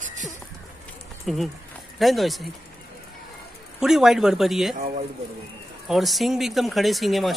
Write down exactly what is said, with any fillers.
रहने दो ऐसे ही। पूरी व्हाइट बर्बरी है। हाँ, व्हाइट बर्बरी और सींग भी एकदम खड़े सींग है।